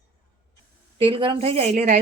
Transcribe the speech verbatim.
તેલ ગરમ થઈ જાય એટલે રાઈ